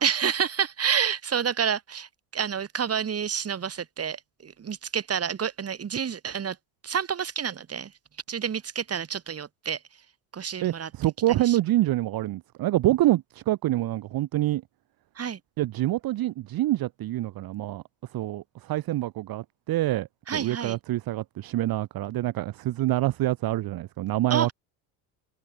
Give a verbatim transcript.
そう、だから、あの、カバンに忍ばせて、見つけたら、ご、あの、人あの、散歩も好きなので、途中で見つけたらちょっと寄って、ご朱印え、もらってきそこら辺のたりします。神社にもあるんですか？なんか僕の近くにもなんか本当に、はい。いや、地元神、神社っていうのかな、まあ、そう、賽銭箱があって、こう上からはいはい。吊り下がってるしめ縄から、で、なんか鈴鳴らすやつあるじゃないですか。名前あ、は